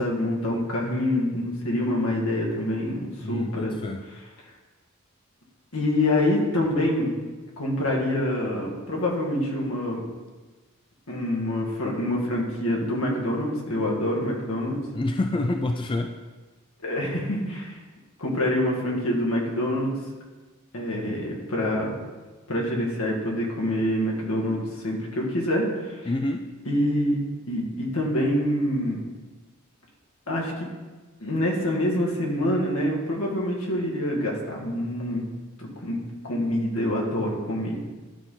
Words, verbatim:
montar um carrinho seria uma má ideia também, um Hum, boto Supra. fé. E aí também compraria provavelmente uma, uma, fra- uma franquia do McDonald's, eu adoro McDonald's. Boto fé. Compraria uma franquia do McDonald's para para gerenciar e poder comer McDonald's sempre que eu quiser. Uhum. E, e, e também acho que nessa mesma semana, né, eu provavelmente eu iria gastar muito com comida, eu adoro comer.